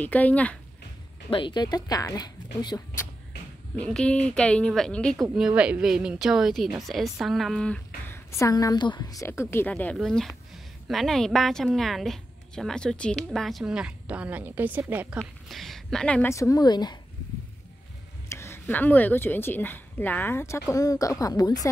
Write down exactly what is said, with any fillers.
cây nha, bảy cây tất cả này. Ôi dồi. Những cái cây như vậy, những cái cục như vậy về mình chơi thì nó sẽ sang năm sang năm thôi, sẽ cực kỳ là đẹp luôn nha. Mã này ba trăm ngàn đây, cho mã số chín, ba trăm ngàn. Toàn là những cây xếp đẹp không. Mã này mã số mười này. Mã mười cô chú anh chị này, lá chắc cũng cỡ khoảng bốn xăng ti mét.